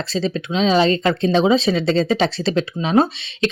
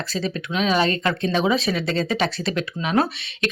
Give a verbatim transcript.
Tux అయితే పెట్టుకున్నాను. అలాగే ఇక్కడ కింద కూడా సెంటర్ దగ్గర అయితే టక్స్ అయితే పెట్టుకున్నాను.